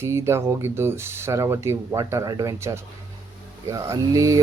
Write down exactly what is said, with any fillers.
ಸೀದಾ ಹೋಗಿದ್ದು Sharavati water adventure. ಅಲ್ಲಿ